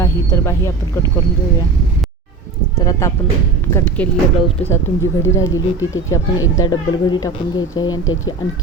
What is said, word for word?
ही तर बाही आपण कट करून घेऊया. तर आता आपण कट केलेल्या ब्लाऊज पीसातून जी घडी राहिलेली होती त्याची आपण एकदा डबल घडी टाकून घ्यायची आहे आणि त्याची आणखी